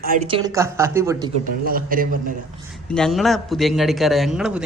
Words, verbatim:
അടിച്ചങ്ങട് കാതി പൊട്ടിക്കിട്ടുള്ള കാര്യം പറഞ്ഞുതരാം. ഞങ്ങളെ പുതിയങ്ങാടിക്കാരെ ഞങ്ങളെ പുതിയ